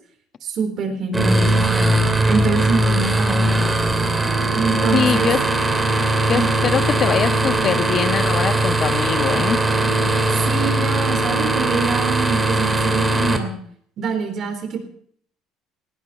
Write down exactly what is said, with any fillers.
súper genial. Entonces, sí, yo, yo espero que te vaya súper bien ahora con tu amigo, ¿eh? Sí, no, sabes que ya, pues así como, dale, ya, así que